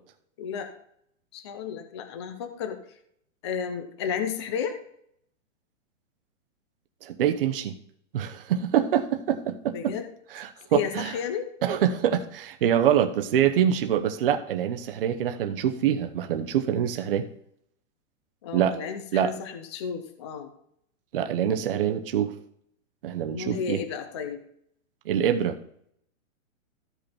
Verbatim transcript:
لأ، مش هاقول لك، لأ أنا هافكّر آمم، العين السحرية؟ تصدّقي تمشي. بجد! هي صح يعني؟ هي غلط، بس هي تمشي ب بس لأ، العين السحرية كده إحنا بنشوف فيها، ما إحنا بنشوف العين السحرية. آه، العين لأ، السحرية لأ، صح بتشوف، آه. لأ، العين السحرية بتشوف، إحنا أُمّال بنشوف هي إيه فيها. بقى طيب؟ الإبرة.